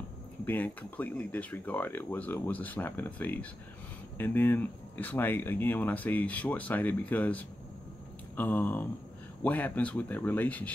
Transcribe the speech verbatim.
being completely disregarded was a was a slap in the face. And then it's like, again, when I say short-sighted, because um what happens with that relationship?